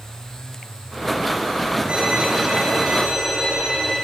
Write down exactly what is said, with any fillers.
(no speech)